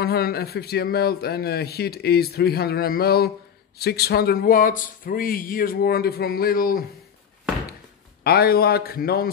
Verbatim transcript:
one hundred fifty milliliters and uh, heat is three hundred milliliters, six hundred watts, three years warranty from Lidl, I L A C non